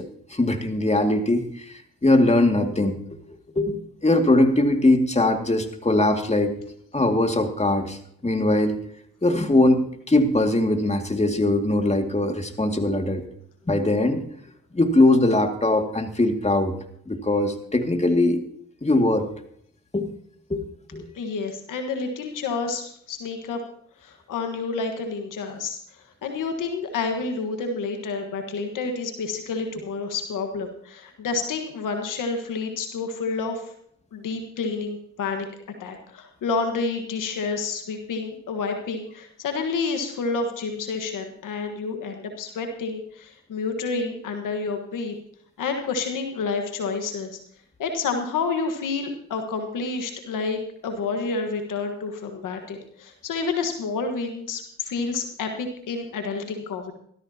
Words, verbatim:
but in reality, you have learned nothing. Your productivity chart just collapsed like hours of cards. Meanwhile, your phone keep buzzing with messages you ignore like a responsible adult. By the end, you close the laptop and feel proud because technically you worked. Yes, and the little chores sneak up on you like a ninjas. And you think I will do them later, but later it is basically tomorrow's problem. Dusting one shelf leads to a full of deep cleaning panic attack. Laundry, dishes, sweeping, wiping suddenly is full of gym session and you end up sweating, muttering under your breath and questioning life choices. Yet somehow you feel accomplished like a warrior returned to from battle. So even a small wins feels epic in adulting comedy.